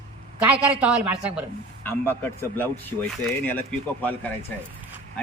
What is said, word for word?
काय करायचं तो मला सांग बरं. आंबा कटचं ब्लाऊज शिवायचं आहे आणि याला पिको फॉल करायचं आहे.